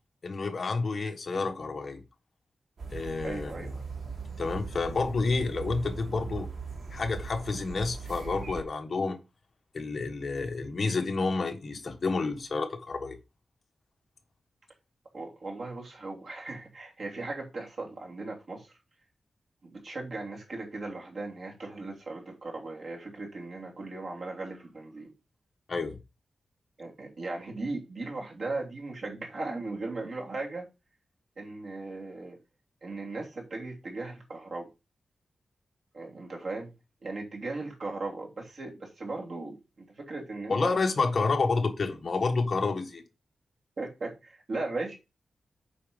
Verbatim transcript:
إنه يبقى عنده إيه، سيارة كهربائية. أيوه، آآ أيوه. تمام، فبرضه إيه، لو أنت ادّيت برضه حاجة تحفّز الناس، فبرضه هيبقى عندهم ال ال الميزة دي إن هم يستخدموا السيارات الكهربائية. و والله بُص، هو هي في حاجة بتحصل عندنا في مصر بتشجّع الناس كده، كده لوحدها إن هي تروح للسيارات الكهربائية، هي فكرة إن أنا كل يوم عمّال أغلّي في البنزين. أيوه. أ أ يعني دي دي لوحدها دي مشجّعة من غير ما يعملوا حاجة إن إن الناس تتجه اتجاه الكهربا. أ أنت فاهم؟ يعني اتجاه الكهربا، بس بس برضه أنت فكرة إن والله يا أنت ريس ما الكهربا برضه بتغلى، ما هو برضه الكهربا بتزيد. لأ ماشي.